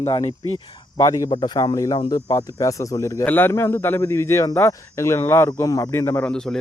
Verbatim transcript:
வந்து அனுப்பி பாதிக்கப்பட்ட ஃபேமிலியெலாம் வந்து பார்த்து பேச சொல்லியிருக்கு. எல்லாருமே வந்து தளபதி விஜய் வந்தால் எங்களுக்கு நல்லாயிருக்கும் அப்படின்ற மாதிரி வந்து சொல்லி